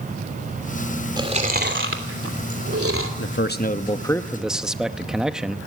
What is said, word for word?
The first notable proof of the suspected connection